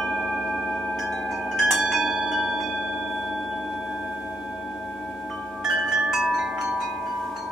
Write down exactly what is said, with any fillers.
(no speech)